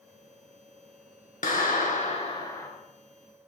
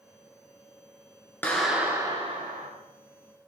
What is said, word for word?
(no speech)